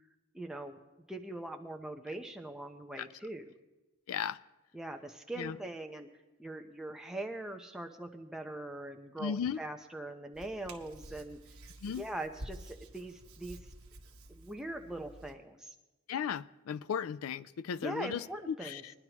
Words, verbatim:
you know, give you a lot more motivation along the way too. Absolutely. Yeah. Yeah, the skin Yeah. thing and your your hair starts looking better and growing Mhm. faster and the nails and Mhm. yeah, it's just these these weird little things. Yeah, important things because they're Yeah, we'll just important things.